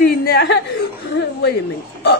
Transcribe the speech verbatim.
Wait a minute. Oh.